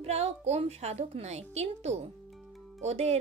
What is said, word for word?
প্রায় কম সাধক নয়, কিন্তু ওদের